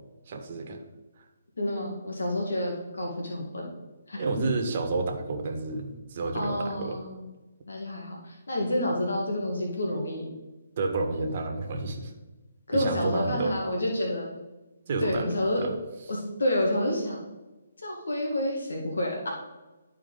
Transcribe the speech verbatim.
想试试看。真的吗？我小时候觉得高尔夫球很笨。因为我是小时候打过，但是之后就没有打过了。哦，那就还好。那你至少知道这个东西不容易。对，不容易，当然不容易。可我小时候看它，我就觉得，这有什么对，难的？我小时候，对啊我对我小时候想，这样挥一挥谁不会啊？